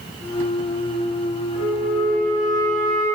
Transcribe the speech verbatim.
(no speech)